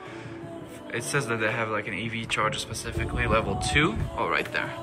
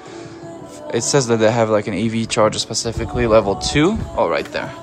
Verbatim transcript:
It says that they have like an E V charger specifically, level two. Oh, right there.